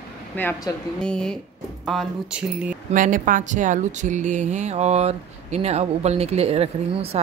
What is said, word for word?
मैं आप चलती हूँ। ये आलू छील लिए मैंने, पाँच छः आलू छील लिए हैं और इन्हें अब उबलने के लिए रख रही हूँ।